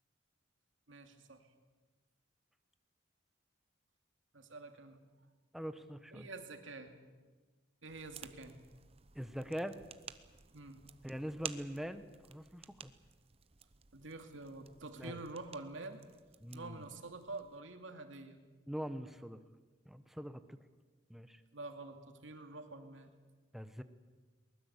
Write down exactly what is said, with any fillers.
ماشي صح. هسألك أنا. قرب صوتك شوية. إيه هي الزكاة؟ إيه هي الزكاة؟ الزكاة مم. هي نسبة من المال خصوص الفقراء. دي اختيارات: تطهير الروح والمال، نوع من الصدقة، ضريبة، هدية. نوع من الصدقة. الصدقة بتطلع. ماشي. لا غلط، تطهير الروح والمال. ازاي؟